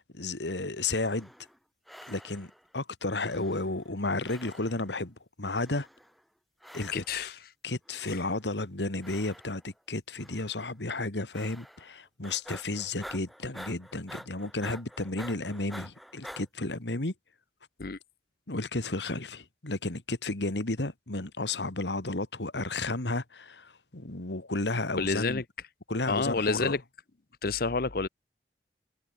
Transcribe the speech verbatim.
ز- آه، ساعد. لكن اكتر ح- و- و- ومع الرجل كل ده انا بحبه ما عدا الكتف. الكتف. كتف العضلة الجانبية بتاعت الكتف دي يا صاحبي حاجة فاهم، مستفزة جدا جدا جدا. يعني ممكن احب التمرين الامامي، الكتف الامامي مم. والكتف الخلفي، لكن الكتف الجانبي ده من اصعب العضلات وارخمها، وكلها اوزان ولذلك وكلها اه اوزان ولذلك حرة. كنت لسه هقول لك،